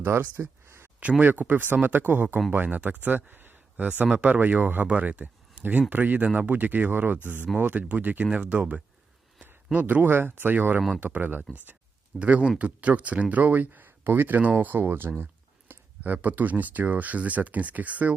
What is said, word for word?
господарстві. Чому я купив саме такого комбайна? Так це саме перше його габарити. Він приїде на будь-який город, змолотить будь-які невдоби. Ну, друге, це його ремонтопридатність. Двигун тут трьохциліндровий, повітряного охолодження. Потужністю шістдесят кінських сил.